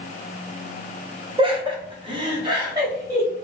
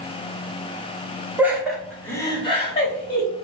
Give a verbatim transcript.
(no speech)